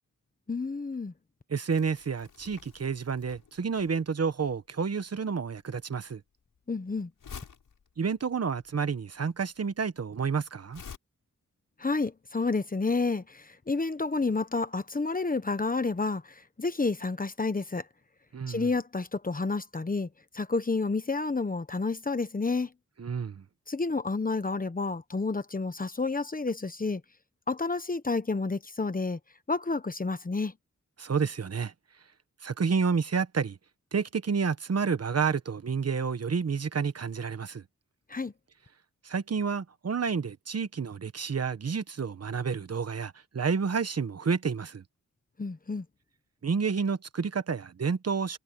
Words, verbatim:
うーん。エスエヌエス や地域掲示板で次のイベント情報を共有するのも役立ちます。うんうん。イベント後の集まりに参加してみたいと思いますか？はい、そうですね。イベント後にまた集まれる場があれば、ぜひ参加したいです。知り合うん、った人と話したり、作品を見せ合うのも楽しそうですね。うん、うん。次の案内があれば、友達も誘いやすいですし、新しい体験もできそうで、ワクワクしますね。そうですよね。作品を見せ合ったり、定期的に集まる場があると民芸をより身近に感じられます。はい。最近はオンラインで地域の歴史や技術を学べる動画やライブ配信も増えています。うんうん。民芸品の作り方や伝統を